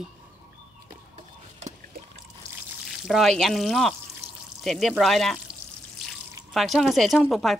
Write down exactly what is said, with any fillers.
รออีกอันนึงงอกเสร็จเรียบร้อยแล้วฝากช่องเกษตรช่องปลูกผัก